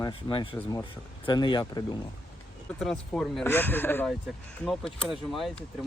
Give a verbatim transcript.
Менше зморшок. Це не я придумав. Трансформер, як розбирається. Кнопочка нажимається, тримається.